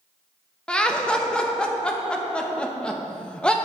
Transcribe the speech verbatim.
(no speech)